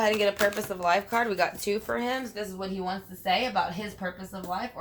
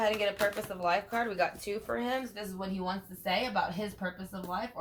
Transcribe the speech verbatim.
Go ahead and get a purpose of life card. We got two for him. So this is what he wants to say about his purpose of life.